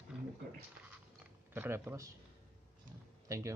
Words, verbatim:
Betul ya Bos? Thank you.